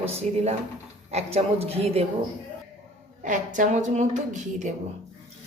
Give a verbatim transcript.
বসিয়ে দিলাম। এক চামচ ঘি দেব, এক চামচ মতো ঘি দেব।